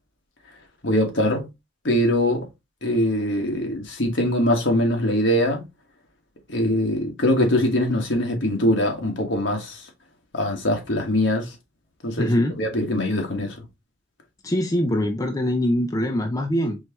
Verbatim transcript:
voy a optar, pero eh, sí tengo más o menos la idea. Eh, creo que tú sí tienes nociones de pintura un poco más avanzadas que las mías, entonces te Ujú. voy a pedir que me ayudes con eso. Sí, sí, por mi parte no hay ningún problema. Es más bien.